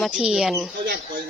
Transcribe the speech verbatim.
มาเทียน